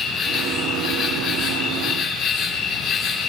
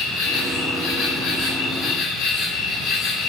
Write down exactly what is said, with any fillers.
(no speech)